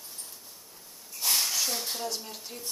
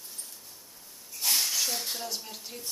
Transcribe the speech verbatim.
Шорты размер тридцать.